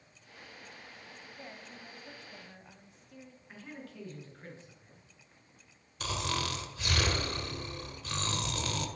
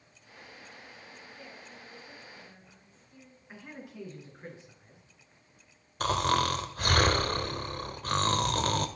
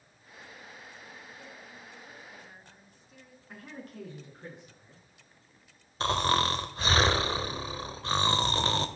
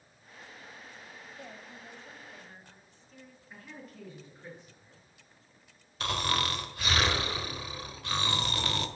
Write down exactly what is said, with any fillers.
occasion to criticize.